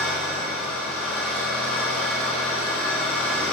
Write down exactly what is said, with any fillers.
(no speech)